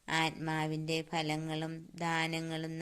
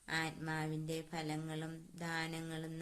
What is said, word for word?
ആത്മാവിന്റെ ഫലങ്ങളും ദാനങ്ങളും